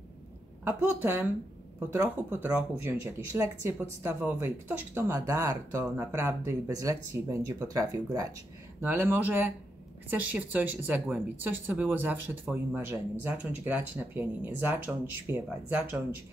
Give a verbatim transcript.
A potem po trochu, po trochu wziąć jakieś lekcje podstawowe i ktoś, kto ma dar, to naprawdę i bez lekcji będzie potrafił grać. No ale może chcesz się w coś zagłębić, coś, co było zawsze twoim marzeniem, zacząć grać na pianinie, zacząć śpiewać, zacząć